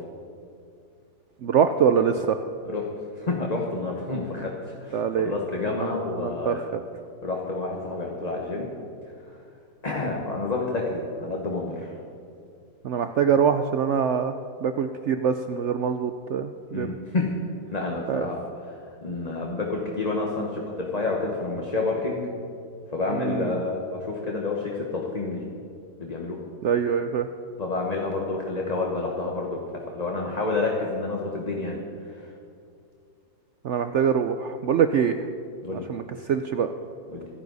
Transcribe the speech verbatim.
رحت ولا لسه؟ رحت رحت النهارده ما خدتش. خلصت جامعه ورحت مع واحد صاحبي عبد الله على الجيم مع نظام الاكل على قد ما اقدر. انا محتاج اروح عشان انا باكل كتير بس من غير ما اظبط جيم. لا انا بصراحه باكل كتير وانا اصلا كنت رفيع وكده فماشيه بالكينج فبعمل بشوف كده اللي هو شيكس التضخيم دي اللي بيعملوها. ايوه ايوه فاهم. فبعملها برضه بخليها كوجبه لوحدها برضه لو انا بحاول اركز ان انا اظبط الدنيا يعني. انا محتاج اروح. بقول لك ايه عشان ما اكسلش بقى